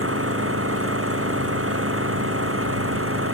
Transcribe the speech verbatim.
(no speech)